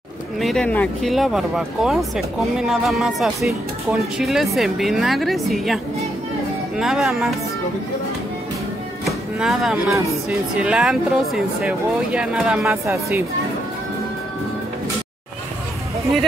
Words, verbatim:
Miren, aquí la barbacoa se come nada más así, con chiles en vinagres y ya. Nada más. Nada más. Sin cilantro, sin cebolla, nada más así. Miren.